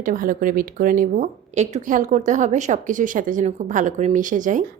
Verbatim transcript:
এটা ভালো করে বিট করে নিব। একটু খেয়াল করতে হবে সব কিছুর সাথে যেন খুব ভালো করে মিশে যায়।